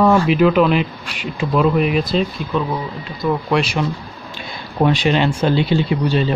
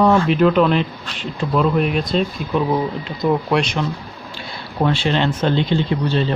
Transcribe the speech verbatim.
ভিডিওটা অনেক একটু বড় হয়ে গেছে, কি করব, এটা তো কোয়েশ্চন কোয়েশ্চেন অ্যান্সার লিখে লিখে বুঝাইলে